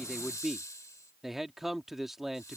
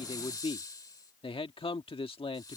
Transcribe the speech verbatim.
they would be. They had come to this land to